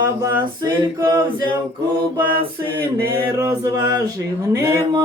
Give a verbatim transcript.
Василько взяв кубаси, не розважив, не